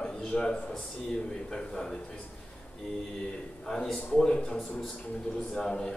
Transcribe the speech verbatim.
езжают в Россию и так далее. То есть, и они спорят там с русскими друзьями,